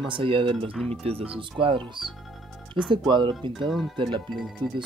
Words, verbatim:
más allá de los límites de sus cuadros. Este cuadro, pintado ante la plenitud de